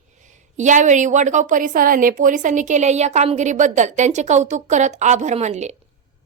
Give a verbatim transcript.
यावेळी वडगाव परिसराने पोलिसांनी केलेल्या या कामगिरीबद्दल त्यांचे कौतुक करत आभार मानले.